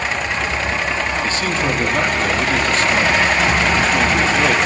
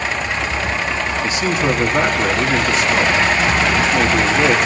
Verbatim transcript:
They seem to have evaporated into smoke, which may be a myth,